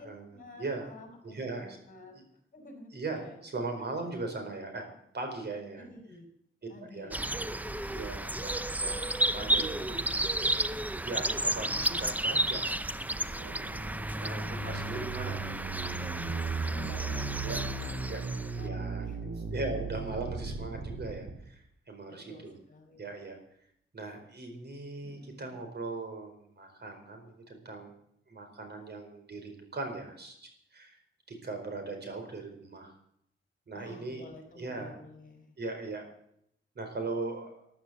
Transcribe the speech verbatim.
Eee, iya iya s i iya, selamat malam juga sana ya? Eh, pagi kayaknya ya? Iya iya. Iya iya, selamat pagi. Iya, kabar baik aja. Kalau Kakak sendiri gimana? Iya iya iya iya, udah malam masih semangat juga ya? Emang harus gitu, Betul sekali. iya iya. Nah, ini kita ngobrol makanan, ini tentang makanan yang dirindukan ya s ketika berada jauh dari rumah. Nah Wah, ini boleh tuh iya, boleh. iya iya. Nah kalau